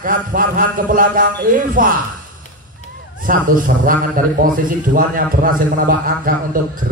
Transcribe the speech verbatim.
Kat Farhan ke belakang Iva. Satu serangan dari posisi duanya berhasil menambah angka untuk